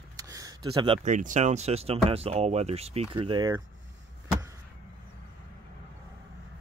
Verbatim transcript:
It does have the upgraded sound system, has the all-weather speaker there.